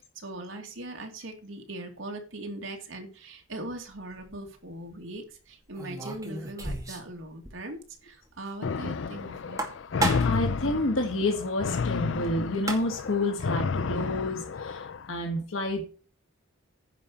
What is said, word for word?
So last year I checked the air quality index and it was horrible for weeks. A Imagine living like case. that long terms. Uh, what do you think of it? I think the haze was terrible. You know, schools had to close and flight